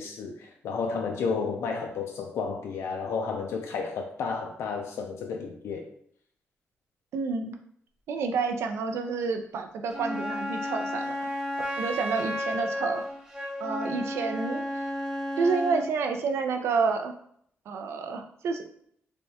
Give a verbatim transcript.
事，然后他们就卖很多这种光碟啊，然后他们就开很大很大声的这个音乐。嗯，因为你刚才讲到就是把这个光碟拿去车上嘛，我就想到以前的车，呃，以前就是因为现在现在那个呃，就是